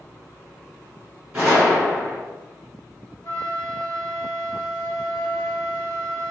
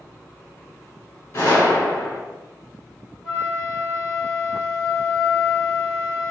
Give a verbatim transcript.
(no speech)